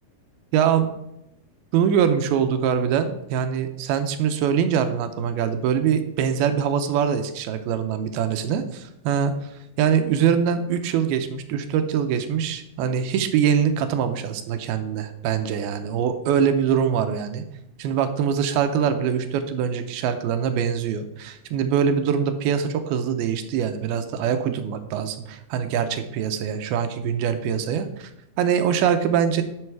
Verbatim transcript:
Ya bunu görmüş olduk harbiden. Yani sen şimdi söyleyince harbiden aklıma geldi. Böyle bir benzer bir havası vardı eski şarkılarından bir tanesine. Ha, yani üzerinden üç yıl geçmiş, üç dört yıl geçmiş. Hani hiçbir yenilik katamamış aslında kendine bence yani. O öyle bir durum var yani. Şimdi baktığımızda şarkılar bile üç dört yıl önceki şarkılarına benziyor. Şimdi böyle bir durumda piyasa çok hızlı değişti yani. Biraz da ayak uydurmak lazım. Hani gerçek piyasaya, şu anki güncel piyasaya. Hani o şarkı bence